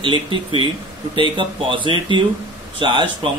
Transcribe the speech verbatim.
electric field to take a positive charge from